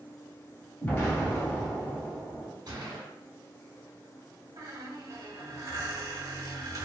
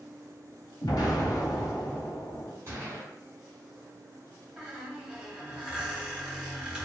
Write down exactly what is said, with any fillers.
(no speech)